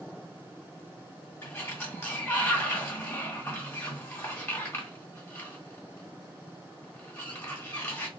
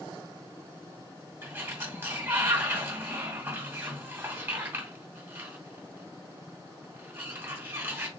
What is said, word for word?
(no speech)